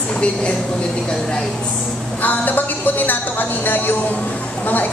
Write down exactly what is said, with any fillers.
civil and political rights. Uh, nabanggit po ni Nato kanina yung mga